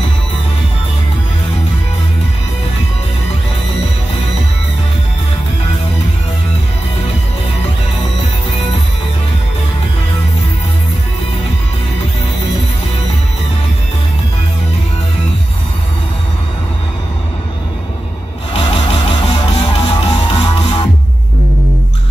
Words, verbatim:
(no speech)